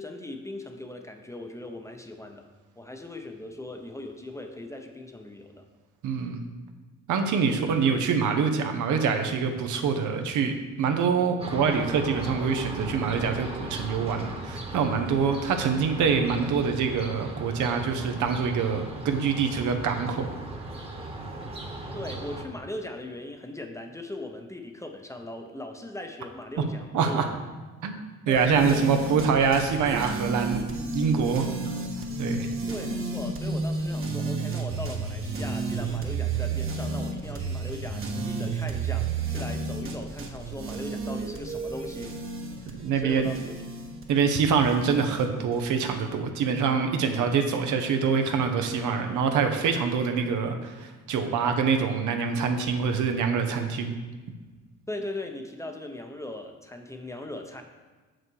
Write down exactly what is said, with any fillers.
整体槟城给我的感觉，我觉得我蛮喜欢的，我还是会选择说以后有机会可以再去槟城旅游的。嗯，刚听你说你有去马六甲，马六甲也是一个不错的，去蛮多国外旅客基本上都会选择去马六甲这个古城游玩。那有蛮多，它曾经被蛮多的这个国家就是当做一个根据地，这个港口。对，我去马六甲的原因很简单，就是我们地理课本上老老是在学马六甲。对啊，像什么葡萄牙、西班牙、荷兰、英国，对。对，没错，所以我当时就想说 ，OK， 那我到了马来西亚，既然马六甲就在边上，那我一定要去马六甲，仔细的看一下，去来走一走，看看我说马六甲到底是个什么东西。那边。那边西方人真的很多，非常的多，基本上一整条街走下去都会看到很多西方人。然后它有非常多的那个酒吧跟那种南洋餐厅或者是娘惹餐厅。对对对，你提到这个娘惹餐厅、娘惹菜，